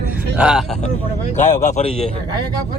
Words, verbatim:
હા ગાયો કા ફરી જાય.